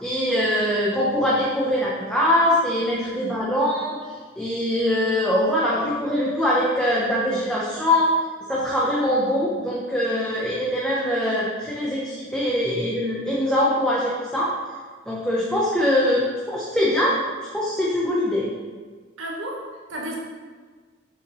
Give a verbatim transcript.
et heu, qu'on pourra décorer la terrasse et mettre des ballons et heu, voilà, décorer le tout avec, heu, de la végétation. Ça sera vraiment beau donc heu, il était même, heu, très excité et et il nous a encouragé pour ça. Donc heu, je pense que je pense que c'est bien, je pense que c'est une bonne idée. Ah bon? Tu as déjà